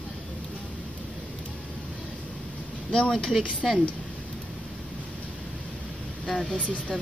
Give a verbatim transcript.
Then we click send. Uh, this is the